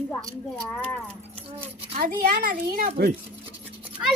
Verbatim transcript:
அது ஏன் அது ஈனா போச்சு